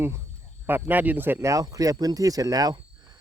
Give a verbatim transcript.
ปรับหน้าดินเสร็จแล้วเคลียร์พื้นที่เสร็จแล้ว